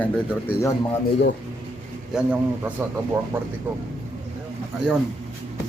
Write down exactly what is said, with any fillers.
Retorte yan mga amigo. Yan yung kasabuang party ko. Ayun.